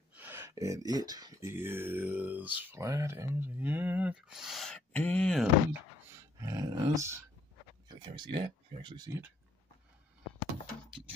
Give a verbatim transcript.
And it is flat as here and has, can we see that? Can you actually see it?